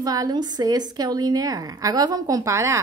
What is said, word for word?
vale um sexto, que é o linear. Agora, vamos comparar?